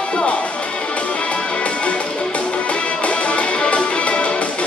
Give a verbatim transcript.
Go!